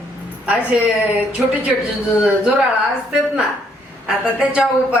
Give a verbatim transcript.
असे छोटे छोटे जोराळ असतात ना, आता त्याच्या उपाय